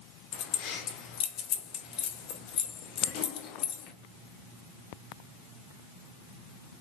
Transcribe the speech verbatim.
(no speech)